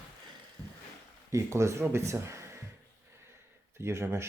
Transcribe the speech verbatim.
І коли зробиться, тоді вже ми